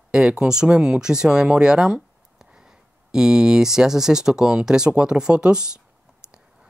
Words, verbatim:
eh, consume muchísima memoria RAM. Y si haces esto con tres o cuatro fotos,